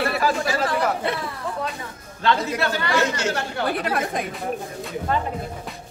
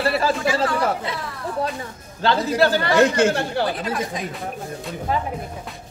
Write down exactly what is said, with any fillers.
রাজনীতি